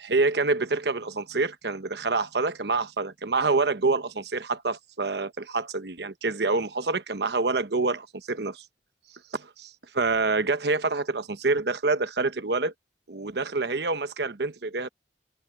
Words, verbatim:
هي كانت بتركب الاسانسير، كان بيدخلها احفادها، كان معاها احفادها، كان معاها ولد جوه الاسانسير حتى في في الحادثه دي. يعني كيزي اول ما حصلت كان معاها ولد جوه الاسانسير نفسه. فجت هي فتحت الاسانسير، داخله دخلت الولد، وداخله هي وماسكه البنت في ايديها